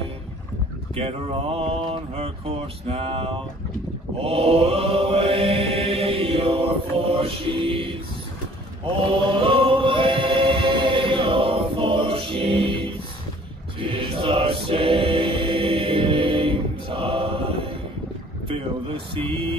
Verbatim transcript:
Get her on her course now. Haul away your foresheets. Haul away your foresheets. 'Tis our sailing time. Fill the sea.